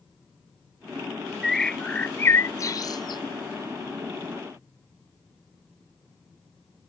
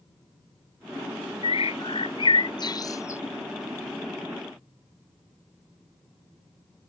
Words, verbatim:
(no speech)